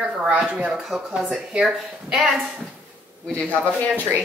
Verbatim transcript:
Our garage, we have a coat closet here, and we do have a pantry.